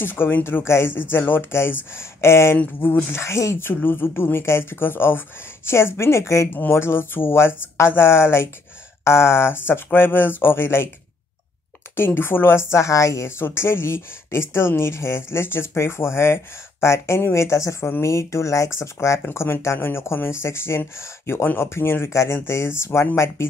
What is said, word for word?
she's going through, guys. It's a lot, guys, and we would hate to lose Utumi, guys, because of she has been a great model towards other like uh subscribers or like getting the followers are higher, so clearly they still need her. Let's just pray for her. But anyway, that's it from me. Do like, subscribe, and comment down on your comment section your own opinion regarding this. One might be